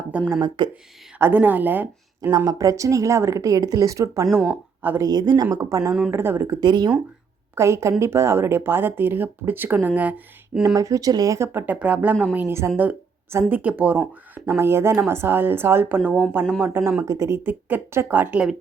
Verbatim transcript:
சப்தம் நமக்கு. அதனால் நம்ம பிரச்சனைகளை அவர்கிட்ட எடுத்து லிஸ்ட் அவுட் பண்ணுவோம். அவர் எது நமக்கு பண்ணணுன்றது அவருக்கு தெரியும். கை கண்டிப்பாக அவருடைய பாதத்தை இருக பிடிச்சிக்கணுங்க. நம்ம ஃப்யூச்சரில் ஏகப்பட்ட ப்ராப்ளம் நம்ம இனி சந்த சந்திக்க போகிறோம். நம்ம எதை நம்ம சால் சால்வ் பண்ணுவோம் பண்ண மாட்டோம் நமக்கு தெரியும். திக்கற்ற காட்டில்